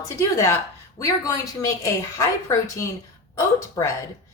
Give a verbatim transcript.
To do that, we are going to make a high protein oat bread